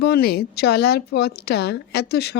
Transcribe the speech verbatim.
বনে চলার পথটা এত